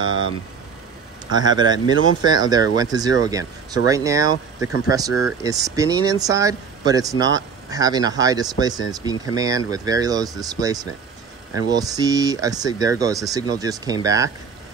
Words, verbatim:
Um, I have it at minimum fan. Oh, there, it went to zero again. So right now, the compressor is spinning inside, but it's not having a high displacement. It's being command with very low displacement. And we'll see, a, there it goes, the signal just came back.